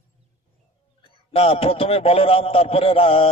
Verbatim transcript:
না, প্রথমে বলরাম, তারপরে